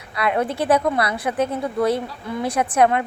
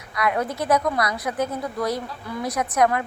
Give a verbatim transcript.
আর ওইদিকে দেখো মাংসতে কিন্তু দই মেশাচ্ছে আমার